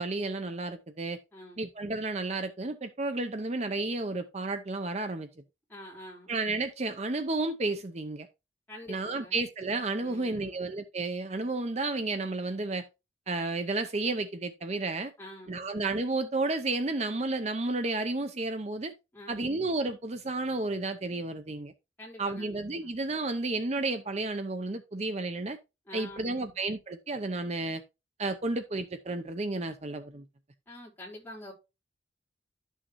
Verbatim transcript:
வழியெல்லாம் நல்லா இருக்குது. ஆ. நீ பண்றதெல்லாம் நல்லா இருக்குதுன்னு பெற்றோர்கள்ட்ட இருந்துமே நெறைய ஒரு பாராட்டுலாம் வர ஆரம்பிச்சது. ஆ, ஆ. நான் நெனச்சேன், அனுபவம் பேசுது இங்க. நான் கண்டிப்பாங்க. பேசல. அனுபவம் ம். இன்னைக்கு வந்து பே அனுபவம் தான் அவைங்க நம்மள வந்து வ அ இதெல்லாம் செய்ய வைக்குதே தவிர, ஆ. நான் அந்த அனுபவத்தோட சேர்ந்து நம்மள நம்மளுடைய அறிவும் சேரும்போது, ஆ. அது இன்னும் ஒரு புதுசான ஒரு இதா தெரிய வருது இங்க. கண்டிப்பாங்க, அப்படின்றது கண்டிப்பா. இதுதான் வந்து என்னுடைய பழைய அனுபவங்கள்லருந்து புதிய வழியிலன ஆ. நான் இப்படிதாங்க பயன்படுத்தி அத நானு அ கொண்டு போயிட்டுருக்கிறேன்றத இங்க நான் சொல்ல விரும்புறேங்க. ஆ கண்டிப்பாங்க.